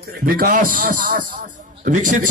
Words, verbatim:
विकास विकसित